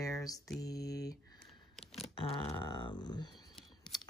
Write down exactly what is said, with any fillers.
There's the um,